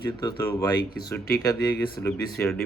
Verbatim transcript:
জিত তো ভাই কিছু টিকা দিয়ে গেছিল বিসিআরডি